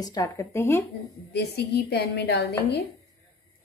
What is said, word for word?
Start करते हैं। देसी घी पैन में डाल देंगे।